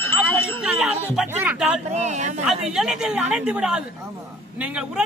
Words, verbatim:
அப்படி தீயானது பற்றி விட்டால் அது எளிதில் அணைந்து விடாது. நீங்கள்